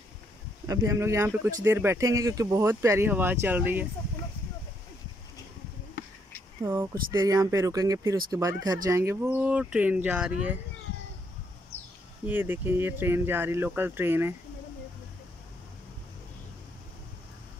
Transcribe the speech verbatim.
अभी हम लोग यहाँ पे कुछ देर बैठेंगे क्योंकि बहुत प्यारी हवा चल रही है, तो कुछ देर यहाँ पे रुकेंगे, फिर उसके बाद घर जाएंगे। वो ट्रेन जा रही है, ये देखें, ये ट्रेन जा रही, लोकल ट्रेन है।